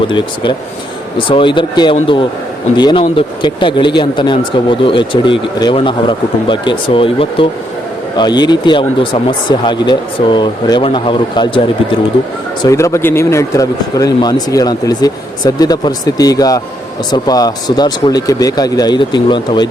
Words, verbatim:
ವೀಕ್ಷಕರೇ. ಸೊ ಇದಕ್ಕೆ ಒಂದು ಒಂದು ಏನೋ ಒಂದು ಕೆಟ್ಟ ಗಳಿಗೆ ಅಂತಲೇ ಅನ್ಸ್ಕೋಬೋದು ಎಚ್ ಡಿ ರೇವಣ್ಣ ಅವರ ಕುಟುಂಬಕ್ಕೆ. ಸೊ ಇವತ್ತು ಈ ರೀತಿಯ ಒಂದು ಸಮಸ್ಯೆ ಆಗಿದೆ. ಸೊ ರೇವಣ್ಣ ಅವರು ಕಾಲ್ಜಾರಿ ಬಿದ್ದಿರುವುದು. ಸೊ ಇದರ ಬಗ್ಗೆ ನೀವೇನು ಹೇಳ್ತೀರಾ ವೀಕ್ಷಕರೇ, ನಿಮ್ಮ ಅನಿಸಿಕೆಗಳನ್ನು ತಿಳಿಸಿ. ಸದ್ಯದ ಪರಿಸ್ಥಿತಿ ಈಗ ಸ್ವಲ್ಪ ಸುಧಾರಿಸ್ಕೊಳ್ಳಿಕ್ಕೆ ಬೇಕಾಗಿದೆ ಐದು ತಿಂಗಳು ಅಂತ ವೈದ್ಯ